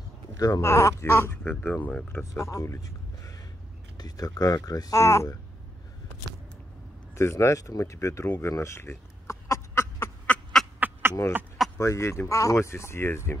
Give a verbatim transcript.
Да, моя девочка, да, моя красотулечка. Ты такая красивая. Ты знаешь, что мы тебе друга нашли? Может, поедем в гости съездим?